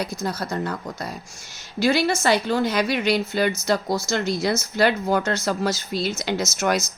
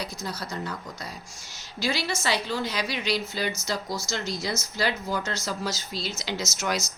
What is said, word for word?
कितना खतरनाक होता है। During the cyclone heavy rain floods the coastal regions, flood water submerge fields and destroys